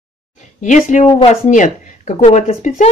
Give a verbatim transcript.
Если у вас нет какого-то специального